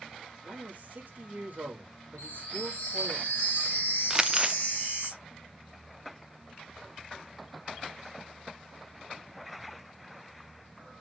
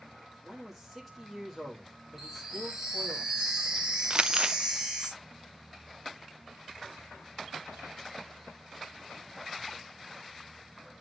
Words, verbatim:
Ryan is sixty years old, but he's still spoiled.